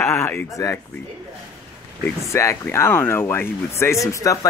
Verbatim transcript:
Exactly. Exactly. I don't know why he would say some stuff like